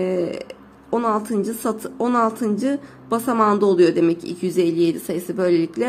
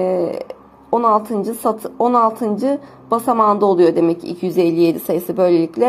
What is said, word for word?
on altıncı satı on altıncı basamağında oluyor demek ki iki yüz elli yedi sayısı böylelikle.